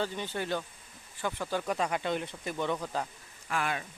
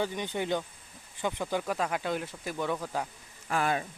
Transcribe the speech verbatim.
জিনিস হইল সব সতর্কতা থাকাটা হইল সবথেকে বড় কথা। আর